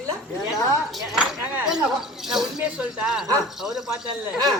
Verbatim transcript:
உண்மையை சொல்லிட்டா அவரை பார்த்தால